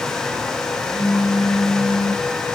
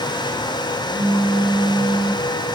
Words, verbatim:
(no speech)